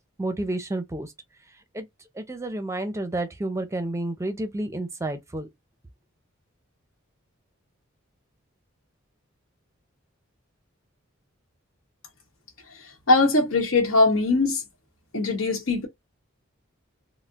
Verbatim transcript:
motivational post. It it is a reminder that humor can be incredibly insightful. I also appreciate how memes introduce people